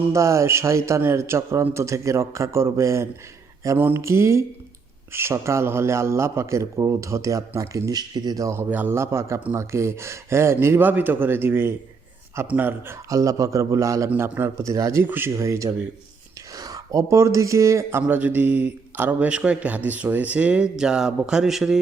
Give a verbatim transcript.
সন্ধ্যায় শয়তানের চক্রান্ত থেকে রক্ষা করবেন। এমনকি সকাল হলে আল্লাহ পাকের ক্রোধ হতে আপনাকে নিষ্কৃতি দেওয়া হবে। আল্লাহ পাক আপনাকে হ্যাঁ নির্বাপিত করে দিবে। আপনার আল্লাহ পাক রব্বুল আলামিন আপনার প্রতি রাজি খুশি হয়ে যাবে। অপরদিকে আমরা যদি আরও বেশ কয়েকটি হাদিস রয়েছে যা বুখারী শরীফ